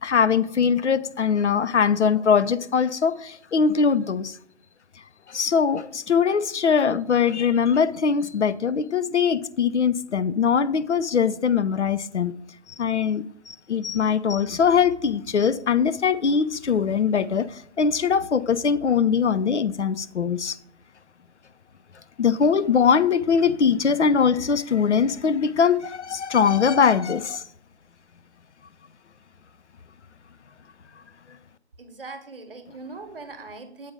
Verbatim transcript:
Having field trips and uh, hands-on projects also include those. So students sh- would remember things better because they experience them, not because just they memorize them. And it might also help teachers understand each student better instead of focusing only on the exam scores. The whole bond between the teachers and also students could become stronger by this. Exactly. Like, you know, when I think